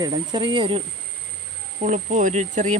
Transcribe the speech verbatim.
ഇടാം. ചെറിയൊരു പുളിപ്പ്, ഒരു ചെറിയ